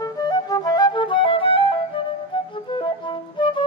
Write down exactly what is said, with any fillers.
(no speech)